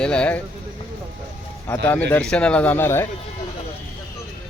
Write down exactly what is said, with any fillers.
आता आम्ही दर्शनाला जाणार आहे.